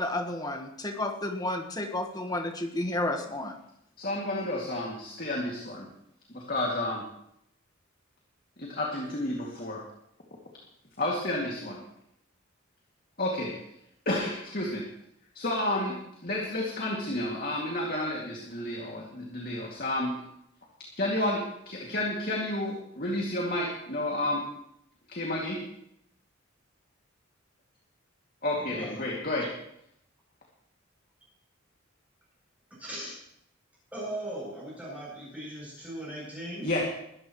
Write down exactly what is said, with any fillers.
the other one. Take off the one, take off the one that you can hear us on. So I'm going to just um, stay on this one because um, it happened to me before. I'll stay on this one. Okay. Excuse me. So um, let's let's continue. Um, we're not gonna let this delay out. Delay out. So, um, can you um, can can you release your mic? No, um, K Maggie. Okay, great. Go ahead. Oh, are we talking about Ephesians two and eighteen? Yeah.